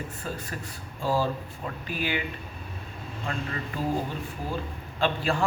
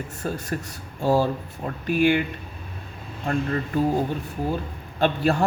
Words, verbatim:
Six और forty eight under to over four. अब यहाँ